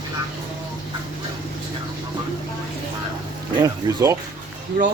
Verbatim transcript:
Ja, wieso?